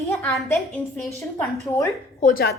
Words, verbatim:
है and then inflation control हो जाती